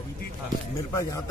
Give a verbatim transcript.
मेरे पास यहाँ